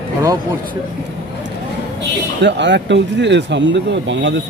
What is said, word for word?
ধরাও পড়ছে। আর একটা বলছি যে সামনে তো বাংলাদেশ